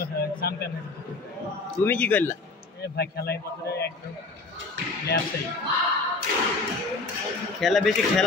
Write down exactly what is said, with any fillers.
champion তুমি কি করলা এ ভাই খেলায় পরে একদম প্লেয়ার চাই খেলা বেশি খেলা